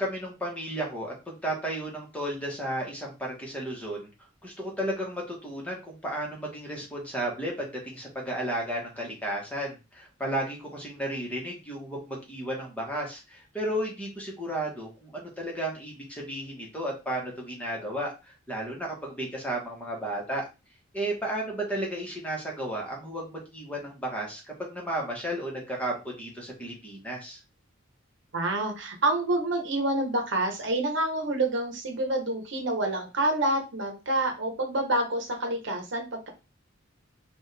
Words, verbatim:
Kami nung pamilya ko at pagtatayo ng tolda sa isang parke sa Luzon, gusto ko talagang matutunan kung paano maging responsable pagdating sa pag-aalaga ng kalikasan. Palagi ko kasing naririnig yung huwag mag-iwan ng bakas, pero hindi ko sigurado kung ano talaga ang ibig sabihin nito at paano to ginagawa, lalo na kapag may kasamang mga bata. Eh, paano ba talaga isinasagawa ang huwag mag-iwan ng bakas kapag namamasyal o nagkakampo dito sa Pilipinas? Ah, ang huwag mag-iwan ng bakas ay nangangahulugang siguraduhin na walang kalat, marka o pagbabago sa kalikasan pagka